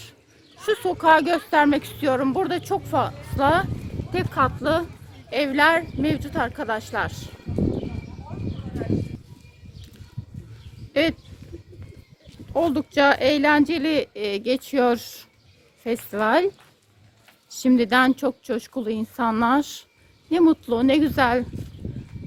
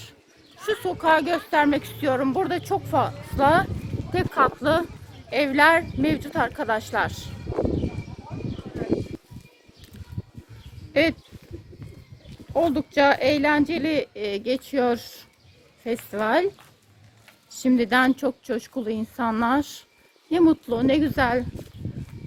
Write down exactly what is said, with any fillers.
Şu sokağı göstermek istiyorum. Burada çok fazla tek katlı evler mevcut arkadaşlar. Evet, oldukça eğlenceli geçiyor festival. Şimdiden çok coşkulu insanlar. Ne mutlu, ne güzel.